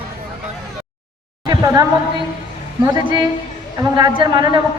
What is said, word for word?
প্রধানমন্ত্রী মোদীজি এবং রাজ্যের মাননীয়